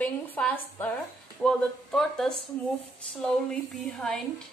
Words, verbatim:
faster, while the tortoise moved slowly behind.